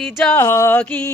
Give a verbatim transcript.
jockey.